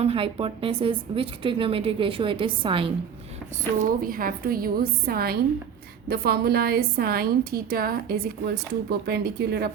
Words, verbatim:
hypotenuse, which trigonometric ratio? It is sine. So we have to use sine. The formula is sine theta is equals to perpendicular